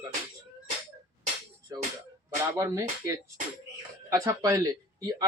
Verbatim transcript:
कर दीजिए चौदह बराबर में एच टू। अच्छा पहले ये